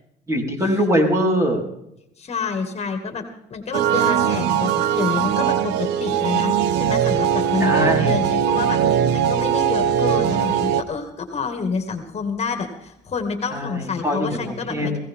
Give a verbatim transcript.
อยู่ดี ๆ ก็รวยเวอร์ ใช่ ๆ ก็แบบ มันก็แบบเดือนละ แสน กว่า เดี๋ยวนี้มันก็แบบปกติแล้วนะ ใช่ไหม สำหรับแบบเงิใชนเดือน เดือน่ หนึ่ง เพราะว่าแบบมันก็ไม่ได้เยอะเกิน อะไรอย่างงี้ ก็ เออ ก็พออยู่ในสังคมได้แบบคนไม่ต้อใชง่ สงสัย เพราพออะยูว่่าในฉันกกรุ็งเแบบไม่ ทพ ด